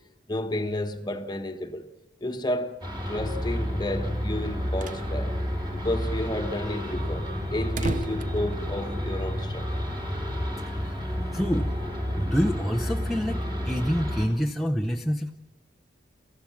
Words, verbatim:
No painless but manageable. You start trusting that you will bounce back because you have done it before. Age gives you proof of your own strength. True. Do you also feel like aging changes our relationship